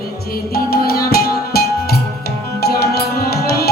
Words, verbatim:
যেদিন